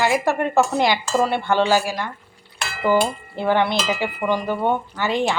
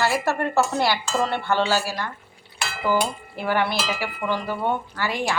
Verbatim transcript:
শাকের তরকারি কখনো এক ফোড়নে ভালো লাগে না। তো এবার আমি এটাকে ফোড়ন দেবো। আর এই